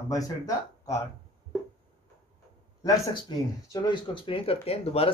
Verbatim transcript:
bisect the card. Let's explain. चलो इसको explain करते हैं दोबारा